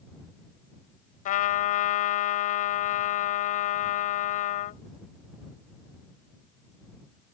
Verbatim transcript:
(no speech)